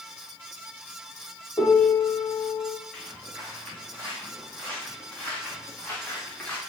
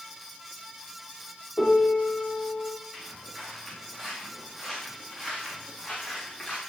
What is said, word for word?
(no speech)